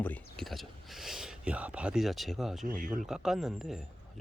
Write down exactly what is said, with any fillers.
버리기도 하죠. 야, 바디 자체가 아주 이걸 깎았는데